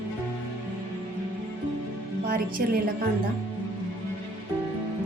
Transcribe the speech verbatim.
बारीक चिरलेला कांदा,